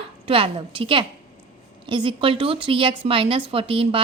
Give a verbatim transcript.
twelve, ठीक है, is equal to three x minus fourteen bye